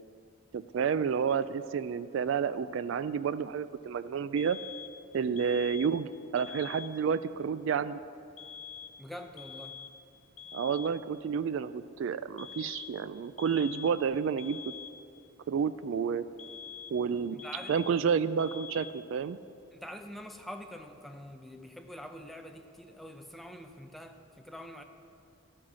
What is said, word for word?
كنت فاهم اللي هو هتحس ان انت لا لا. وكان عندي برضو حاجه كنت مجنون بيها، اليوجي. انا فاكر لحد دلوقتي الكروت دي عندي. بجد والله. اه والله كروت اليوجي ده انا كنت مفيش يعني كل اسبوع تقريبا اجيب كروت و وال انت فاهم عارف كل شويه اجيب بقى كروت شكل، فاهم. انت عارف ان انا اصحابي كانوا كانوا بي- بيحبوا يلعبوا اللعبه دي كتير قوي، بس انا عمري ما فهمتها، عشان كده عمري ما